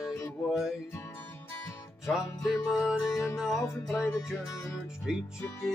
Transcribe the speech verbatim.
away. Sunday morning, off we play the church, teach your kids